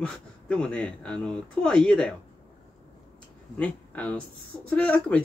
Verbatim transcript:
でもね、あのとはいえだよね、あの そ, それはあくまで